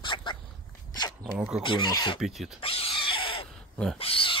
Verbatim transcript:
Ну какой у нас аппетит. Да.